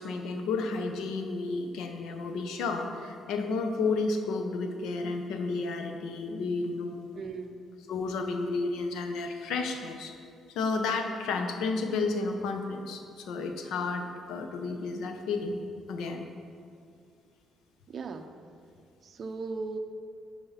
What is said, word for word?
maintain good hygiene, we can never be sure. At home, food is cooked with care and familiarity. We know source of ingredients and their freshness. So that transparency builds, you know, confidence. So it's hard uh, to replace that feeling again. Yeah. So